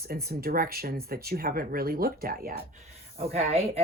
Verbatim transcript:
in some directions that you haven't really looked at yet. Okay.